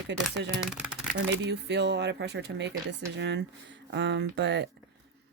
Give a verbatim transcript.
a decision, or maybe you feel a lot of pressure to make a decision, um, but